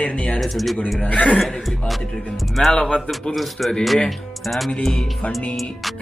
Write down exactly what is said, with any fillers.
யாரும் சொல்லி கொடுக்குறாரு பார்த்துட்டு இருக்கேன். மேல பார்த்து புது ஸ்டோரி, ஃபேமிலி, ஃபன்னி,